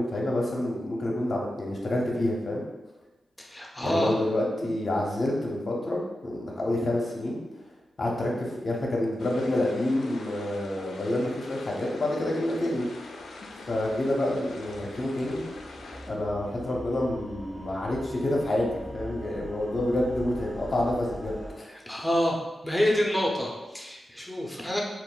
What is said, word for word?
متعبة مثلا ممكن أكون اتعب- يعني اشتغلت فيها، فاهم؟ يعني أنا اه. دلوقتي عزلت من فترة، من حوالي خمس سنين. قعدت أركب في- يعني إحنا كان البراند القديم آه، غيرنا فيه شوية حاجات وبعد كده جبنا تاني. فجينا بقى نركبه تاني. أنا حياة ربنا ما عانيتش كده في حياتي، فاهم؟ يعني الموضوع بجد متعب، قطع نفسي بجد. اه، ما هي دي النقطة. شوف انا